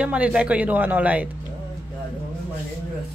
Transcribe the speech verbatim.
Your man is like how you don't want no light.